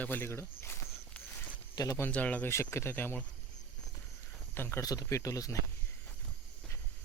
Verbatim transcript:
पलीकडं त्याला पण जाळ लागायची शक्यता आहे, त्यामुळं तणकाड सुद्धा पेटवलंच नाही.